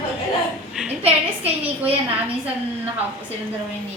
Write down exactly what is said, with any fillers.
In fairness kay Nico yan ha, minsan nakaupo silang dalawa ni